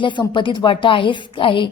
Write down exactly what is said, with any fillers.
आपल्या संपत्तीत वाटा आहेच आहे.